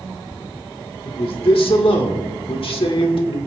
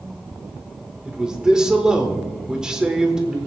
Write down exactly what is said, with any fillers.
It was this alone which saved